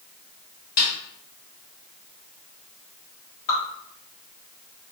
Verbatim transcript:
(no speech)